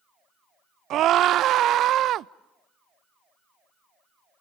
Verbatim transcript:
Ah!